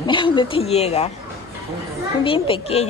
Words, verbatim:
¿Dónde te llega? Bien pequeño.